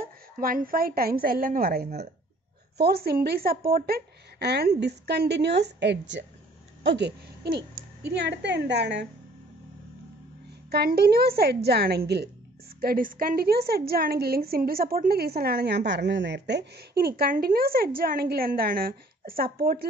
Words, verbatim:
One five times L എന്ന് പറയുന്നത്. Four simply supported and discontinuous edge. Okay, ഇനി ഇനി അടുത്ത എന്താണ്? കണ്ടിന്യൂസ് എഡ്ജ് ആണെങ്കിൽ, ഡിസ്കണ്ടിന്യൂസ് എഡ്ജ് ആണെങ്കിൽ, അല്ലെങ്കിൽ സിംപ്ലി സപ്പോർട്ടിൻ്റെ കേസിലാണ് ഞാൻ പറഞ്ഞത് നേരത്തെ. ഇനി കണ്ടിന്യൂസ് എഡ്ജ് ആണെങ്കിൽ എന്താണ്? സപ്പോർട്ടിൽ